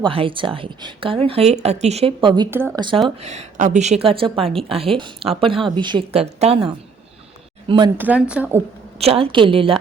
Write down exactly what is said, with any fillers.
वाहायचं आहे, कारण हे अतिशय पवित्र असं अभिषेकाचं पाणी आहे. आपण हा अभिषेक करताना मंत्रांचा उच्चार केलेला